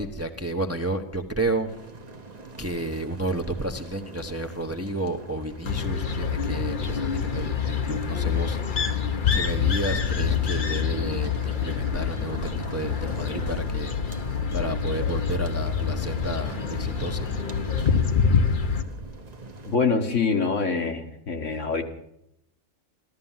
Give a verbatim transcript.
ya que, bueno, yo, yo creo que uno de los dos brasileños, ya sea Rodrigo o Vinicius, tiene que, que salir del club. No sé vos qué medidas crees que debe implementar el nuevo técnico del, del Madrid para que para poder volver a la, a la senda exitosa. Bueno, sí, ¿no? Eh, eh, ahorita